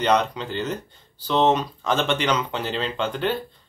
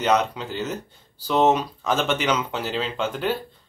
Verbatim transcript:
யாருக்குமே தெரியாது. ஸோ அதை பற்றி நம்ம கொஞ்சம் ரிமைண்ட் பார்த்துட்டு